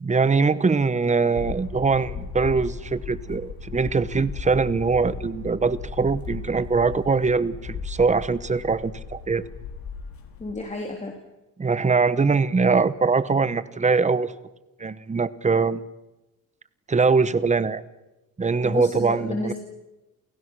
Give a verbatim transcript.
يعني ممكن آه، اللي هو نبرز فكرة في الميديكال فيلد فعلا إن هو ال- بعد التخرج يمكن أكبر عقبة هي الفلوس، سواء عشان تسافر أو عشان تفتح عيادة. دي حقيقة فعلا. إحنا عندنا إن أكبر عقبة إنك تلاقي أول خطوة، يعني إنك آه، تلاقي أول شغلانة يعني. لأن هو بص، طبعا لما بالنسبة